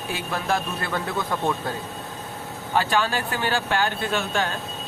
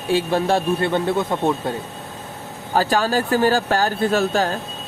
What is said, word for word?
एक बंदा दूसरे बंदे को सपोर्ट करे। अचानक से मेरा पैर फिसलता है